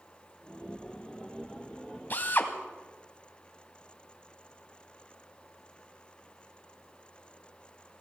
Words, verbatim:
(no speech)